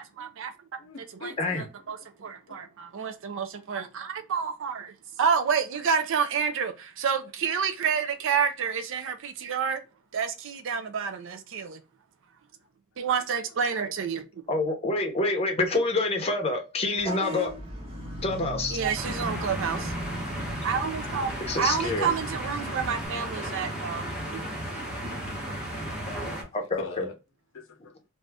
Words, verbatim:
That's my bathroom. Explain to them the most important part, Mom. What's the most important? Eyeball hearts. Oh, wait. You got to tell Andrew. So, Keely created a character. It's in her P T R. That's Key down the bottom. That's Keely. He wants to explain her to you. Oh, wait, wait, wait. Before we go any further, Keely's now got Clubhouse. Yeah, she's on Clubhouse. I only come, so I only come into rooms where my family's at, though. Okay, okay.